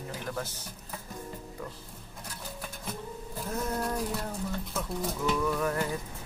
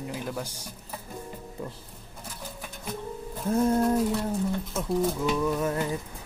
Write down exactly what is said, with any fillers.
yung labas. Ito. Kaya magpahugot.